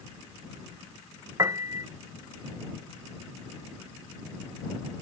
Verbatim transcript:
(no speech)